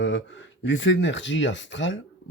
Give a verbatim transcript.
Euh, les énergies astrales